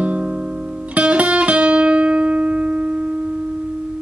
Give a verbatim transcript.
(no speech)